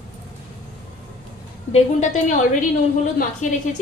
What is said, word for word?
বেগুনটাতে আমি অলরেডি নুন হলুদ মাখিয়ে রেখেছি।